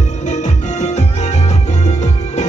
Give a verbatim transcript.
(no speech)